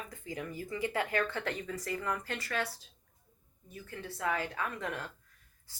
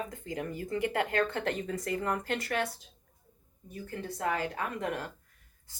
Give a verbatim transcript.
the freedom. You can get that haircut that you've been saving on Pinterest. You can decide, I'm gonna